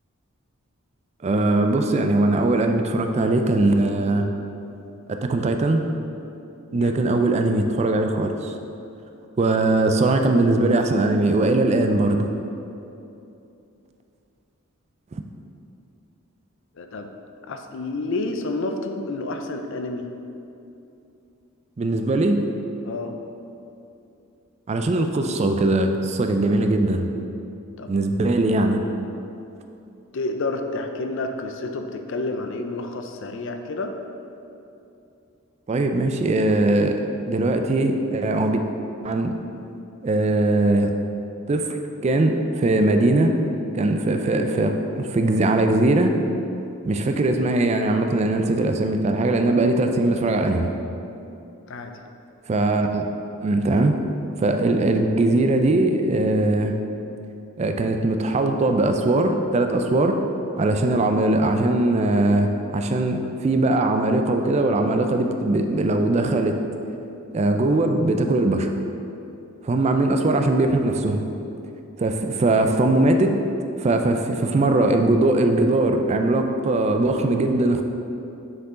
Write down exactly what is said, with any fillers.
أه بص يعني وانا اول انمي اتفرجت عليه كان اتاك اون تايتن. ده كان اول انمي اتفرج عليه خالص، والصراحه كان بالنسبه لي احسن انمي والى الان برضه. طب أحسن... ليه صنفته انه احسن انمي؟ بالنسبه لي اه. علشان القصه وكده، القصه كانت جميله جدا طب بالنسبه لي يعني. تقدر تحكي لنا قصته بتتكلم عن ايه، ملخص سريع كده؟ طيب ماشي. أه دلوقتي آه، هو بيتكلم عن أه طفل كان في مدينه، كان في في في, في جزيرة على جزيره. مش فاكر اسمها ايه يعني عامه، لان انا نسيت الاسامي بتاع الحاجه، لان انا بقالي ثلاث سنين بتفرج على انمي. عادي. ف مم، تمام. فالجزيرة دي آه، آه، كانت متحوطة بأسوار، ثلاث أسوار، علشان العمالقة، عشان آه، عشان في بقى عمالقة وكده، والعمالقة دي بت... ب... لو دخلت آه، جوه بتاكل البشر. فهم عاملين أسوار عشان بيحموا نفسهم. ف... ف... فأمه ماتت. ف... ف... ففي مرة الجدار الجدار عملاق آه، ضخم جدا